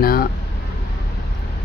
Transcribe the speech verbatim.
Nah